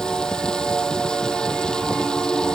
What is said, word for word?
(no speech)